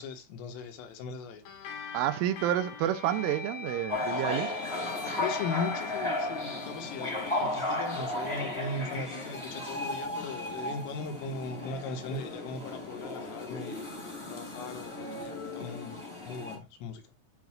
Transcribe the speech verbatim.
Entonces, entonces esa, esa me la sabía. Ah, sí, ¿tú eres, tú eres fan de ella, de Billie Eilish? Aprecio mucho su, su capacidad artística, no soy un fanático que escucha todo de ella, pero de vez en cuando me pongo una canción de ella como para poder relajarme y trabajar o estudiar. Está muy, muy buena su música.